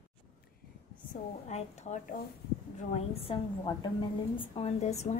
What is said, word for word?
So I thought of drawing some watermelons on this one.